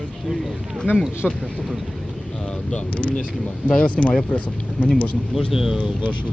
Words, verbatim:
Не можу, що таке? А, да, ви мене знімаєте. Да, я знімаю, я преса. Мені можна. Можна вашу